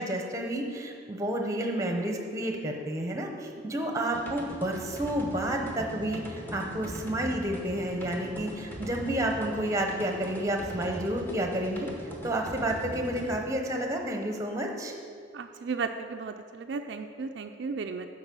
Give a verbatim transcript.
Gesture ही वो real memories create करते हैं, है ना? जो आपको बरसों बाद तक भी आपको स्माइल देते हैं, यानी कि जब भी आप उनको याद किया करेंगे, आप स्माइल ज़रूर किया करेंगे। तो आपसे बात करके मुझे काफ़ी अच्छा लगा। Thank you so much. आपसे भी बात करके बहुत अच्छा लगा। Thank you, thank you very much.